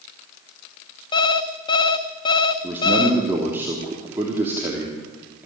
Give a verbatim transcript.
There was none in the village so quick-footed as Teddy,